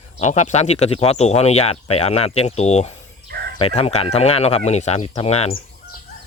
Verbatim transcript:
เอาครับสามทิศก็สิขอตัวขออนุญาตไปอาบน้ำเตียงตัวไปทำการทำงานเนาะครับมื้อนี้สามทิศทำงาน